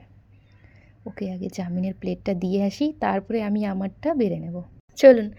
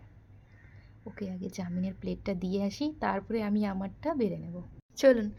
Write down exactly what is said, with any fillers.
ওকে আগে চাউমিনের প্লেটটা দিয়ে আসি, তারপরে আমি আমারটা বেড়ে নেব। চলুন